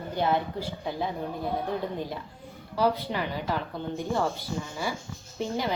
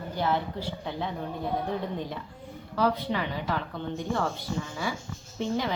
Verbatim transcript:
മുന്തിരി ആർക്കും ഇഷ്ടമല്ല, അതുകൊണ്ട് ഞാനത് ഇടുന്നില്ല. ഓപ്ഷനാണ് കേട്ടോ, ഉണക്കമുന്തിരി ഓപ്ഷനാണ്. പിന്നെ